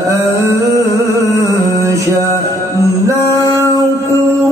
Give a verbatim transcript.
أنشأناه